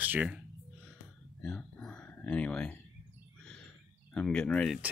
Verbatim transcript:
Year. Yeah. Anyway, I'm getting ready to